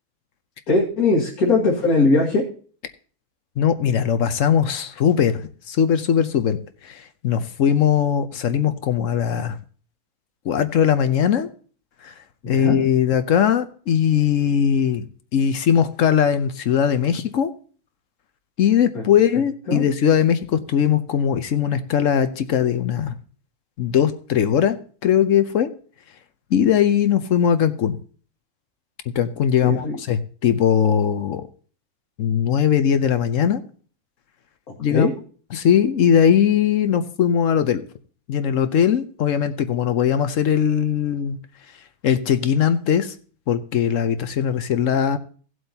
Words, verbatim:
Tenis, ¿qué tal te fue en el viaje? No, mira, lo pasamos súper, súper, súper, súper. Nos fuimos, salimos como a las cuatro de la mañana Ya, eh, de acá y, y hicimos cala en Ciudad de México y después, y de perfecto. Ciudad de México estuvimos como, hicimos una escala chica de unas dos, tres horas, creo que fue, y de ahí nos fuimos a Cancún. En Cancún Qué llegamos, no rico. sé, tipo nueve diez de la mañana. Ok. Llegamos, sí, y de ahí nos fuimos al hotel. Y en el hotel, obviamente, como no podíamos hacer el, el check-in antes, porque las habitaciones recién la